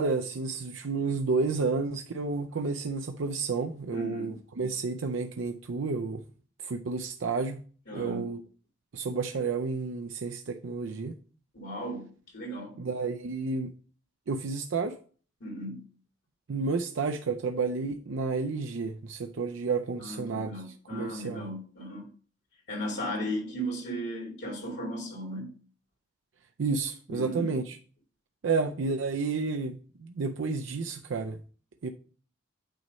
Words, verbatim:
assim, esses últimos dois anos que eu comecei nessa profissão. Eu Uhum. comecei também que nem tu, eu fui pelo estágio. Aham. Eu, eu sou bacharel em ciência e tecnologia. Uau, que legal. Daí eu fiz estágio. Uhum. No meu estágio, cara, eu trabalhei na L G, no setor de Ah, que ar-condicionado legal. Ah, comercial. legal. Aham. É nessa área aí que você, que é a sua formação, né? Isso, Uhum. exatamente. É, e daí, depois disso, cara.